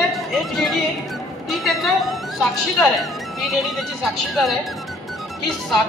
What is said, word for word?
एक लेडी ती त्याचा साक्षीदार आहे, ती लेडी त्याची साक्षीदार आहे की